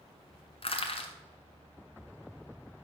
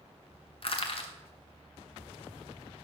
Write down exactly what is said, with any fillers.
(no speech)